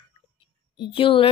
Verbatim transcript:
You learn